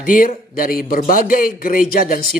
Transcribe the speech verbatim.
hadir dari berbagai gereja dan